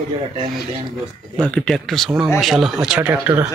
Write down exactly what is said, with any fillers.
बाकी ट्रैक्टर सोहना माशाल्लाह अच्छा ट्रैक्टर है।